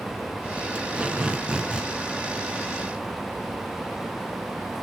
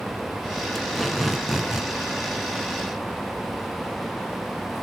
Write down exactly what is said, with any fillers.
(no speech)